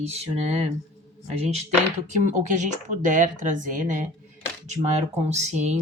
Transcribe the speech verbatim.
Isso, né? A gente tenta o que, o que a gente puder trazer, né? De maior consciência.